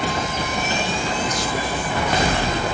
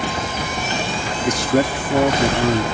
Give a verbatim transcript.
The swift fall behind.